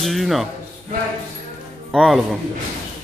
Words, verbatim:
Did you know? All of them.